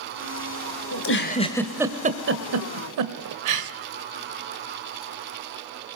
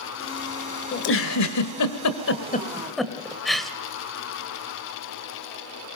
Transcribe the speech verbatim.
(no speech)